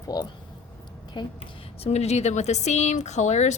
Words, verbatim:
Cool. Okay, so I'm going to do them with the same colors,